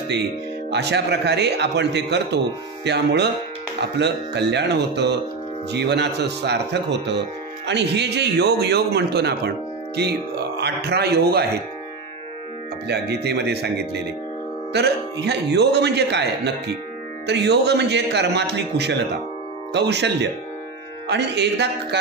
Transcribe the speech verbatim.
असते. अशा प्रकारे आपण ते करतो, त्यामुळं आपलं कल्याण होतं, जीवनाचं सार्थक होतं. आणि हे जे योग योग म्हणतो ना आपण की अठरा योग आहेत आपल्या गीतेमध्ये सांगितलेले, तर ह्या योग म्हणजे काय नक्की? तर योग म्हणजे कर्मातली कुशलता, कौशल्य. आणि एकदा